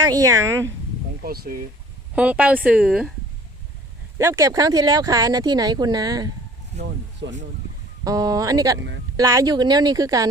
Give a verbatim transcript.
อีหยังหงเป่าสือหงเป่าสือแล้วเก็บครั้งที่แล้วขายนะที่ไหนคุณนะโน่นสวนโน่นอ๋ออันนี้ก็หลายอยู่แนวนี้คือกัน